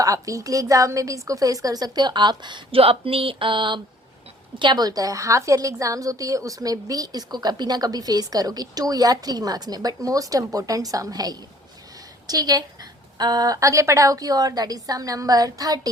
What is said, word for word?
आप weekly exam में भी इसको फेस कर सकते हो। आप जो अपनी आ, क्या बोलता है हाफ ईयरली एग्जाम्स होती है उसमें भी इसको कभी ना कभी फेस करोगे, टू या थ्री मार्क्स में, बट मोस्ट इम्पोर्टेंट सम है ये। ठीक है, अगले पड़ाव की ओर, that is some number thirty.